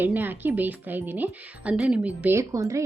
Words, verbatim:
ಎಣ್ಣೆ ಹಾಕಿ ಬೇಯಿಸ್ತಾ ಇದ್ದೀನಿ. ಅಂದರೆ ನಿಮಗೆ ಬೇಕು ಅಂದರೆ